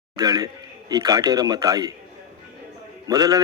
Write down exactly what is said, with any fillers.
ಇದ್ದಾಳೆ ಈ ಕಾಟೇರಮ್ಮ ತಾಯಿ. ಮೊದಲನೇ